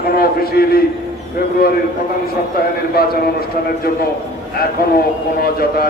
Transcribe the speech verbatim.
officially ফেব্রুয়ারির প্রথম সপ্তাহে নির্বাচন অনুষ্ঠানের জন্য এখনো কোনো যথা